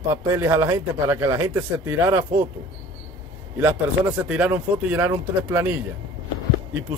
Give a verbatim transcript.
papeles a la gente para que la gente se tirara fotos. Y las personas se tiraron fotos y llenaron tres planillas. Y